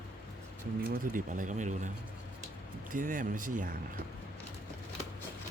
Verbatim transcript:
ตรงนี้วัตถุดิบอะไรก็ไม่รู้นะที่แน่ๆมันไม่ใช่ยางครับ